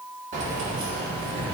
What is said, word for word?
(no speech)